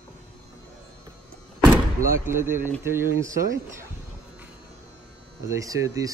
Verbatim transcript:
Black leather interior inside. As I said, this